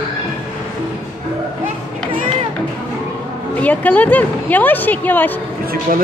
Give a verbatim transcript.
Yakaladın. Yavaş çek, yavaş. Küçük balık.